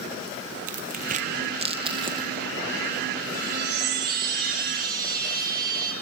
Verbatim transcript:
(no speech)